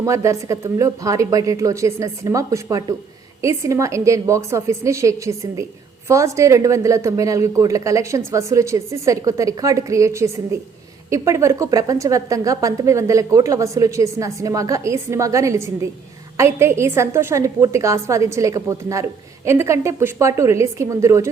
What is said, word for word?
కుమార్ దర్శకత్వంలో భారీ బడ్జెట్లో చేసిన సినిమా పుష్ప టూ. ఈ సినిమా ఇండియన్ బాక్స్ ఆఫీస్ ని షేక్ చేసింది. ఫస్ట్ డే రెండు వందల తొంభై నాలుగు కోట్ల కలెక్షన్స్ వసూలు చేసి సరికొత్త రికార్డు క్రియేట్ చేసింది. ఇప్పటి వరకు ప్రపంచవ్యాప్తంగా పంతొమ్మిది వందల కోట్ల వసూలు చేసిన సినిమాగా ఈ సినిమాగా నిలిచింది. అయితే ఈ సంతోషాన్ని పూర్తిగా ఆస్వాదించలేకపోతున్నారు. ఎందుకంటే పుష్ప టూ రిలీజ్ కి ముందు రోజు